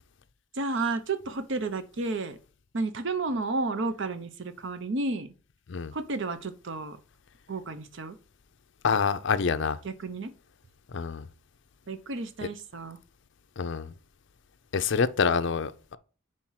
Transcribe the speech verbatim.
じゃあちょっとホテルだけ何食べ物をローカルにする代わりにうん。ホテルはちょっと豪華にしちゃう。ああ、ありやな。逆にね。うん。ゆっくりしたえ、いしさ。うん。え、それやったら、あの、